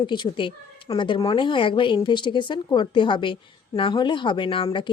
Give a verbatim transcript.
কিছুতে। আমাদের মনে হয় একবার ইনভেস্টিগেশন করতে হবে, না হলে হবে না। আমরা